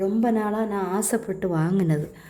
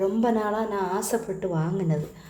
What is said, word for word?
ரொம்ப நாளாக நான் ஆசைப்பட்டு வாங்கினது.